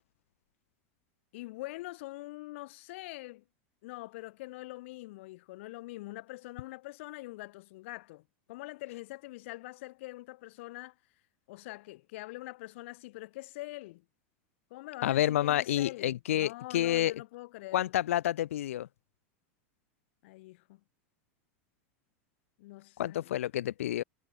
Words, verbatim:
Y bueno, son, no sé, no, pero es que no es lo mismo, hijo, no es lo mismo. Una persona es una persona y un gato es un gato. ¿Cómo la inteligencia artificial va a hacer que otra persona, o sea, que, que hable una persona así? Pero es que es él. ¿Cómo me vas A a ver, decir que no mamá, es ¿y eh, él? qué, No, no, yo qué, no puedo creer. cuánta plata te pidió? Ay, hijo, no ¿Cuánto sé. fue lo que te pidió?